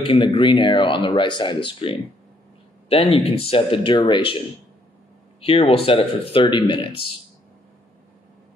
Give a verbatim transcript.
clicking the green arrow on the right side of the screen. Then you can set the duration. Here we'll set it for thirty minutes.